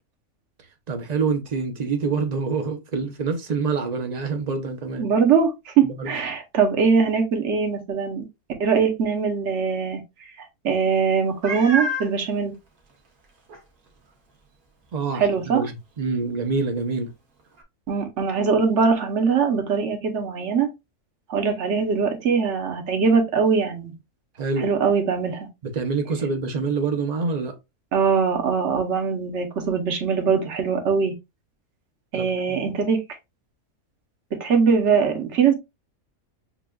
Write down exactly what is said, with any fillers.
طب حلو، انت انت جيتي برضه في ال- في نفس الملعب، انا جعان برضه انا كمان. برضو. برضه. طب ايه هناكل ايه مثلا؟ ايه رأيك نعمل آه آه مكرونة بالبشاميل؟ اه حلو صح؟ حلو. امم جميله جميله. مم، انا عايزة اقولك بعرف اعملها بطريقة كده معينة، هقولك عليها دلوقتي، ه- هتعجبك قوي يعني. حلو. حلو قوي بعملها. بتعملي كوسه بالبشاميل برضه معاها ولا لا؟ اه اه اه بعمل كوسة بالبشاميل برضو حلوة قوي. طب آه انت ليك بتحب بقى- في ناس